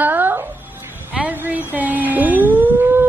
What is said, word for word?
Oh, everything. Ooh.